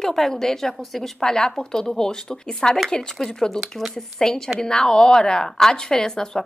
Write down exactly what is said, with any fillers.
que eu pego dele, já consigo espalhar por todo o rosto. E sabe aquele tipo de produto que você sente ali na hora a diferença na sua